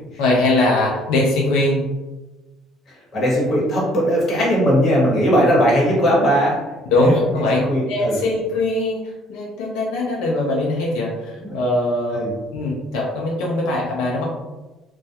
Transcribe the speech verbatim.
Rồi hay là Daisy Queen. Bài Daisy Queen thật b đ cá nhân mình nha, mình nghĩ bài đó là bài hay nhất của Abba á, Đúng, có Daisy bài Queen, ừ. Dancing Queen, đ bài đấy hay thiệt. Ừm, Ờ, ừ. ừm, trời, nói chung mấy bài Abba nó bất